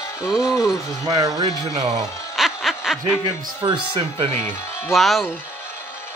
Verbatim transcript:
Ooh. This is my original. Jacob's First Symphony. Wow.